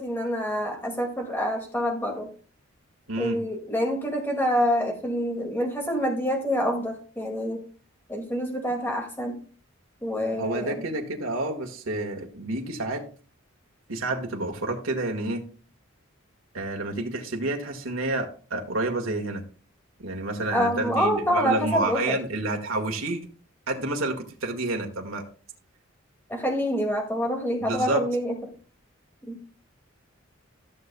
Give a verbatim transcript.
ان انا اسافر اشتغل بره. امم. ال- لان كده كده في ال... من حيث الماديات هي افضل يعني، الفلوس بتاعتها احسن. و هو ده كده كده اه، بس آه، بيجي ساعات، في ساعات بتبقى اوفرات كده يعني ايه، آه لما تيجي تحسبيها تحس ان هي آه قريبه زي هنا. يعني مثلا اه آه، هتاخدي طبعا على مبلغ حسب الاسر. معين اللي هتحوشيه قد مثلا اللي كنت بتاخديه هنا، طب ما خليني بقى، طب اروح ليه، هتغرب بالظبط. ليه؟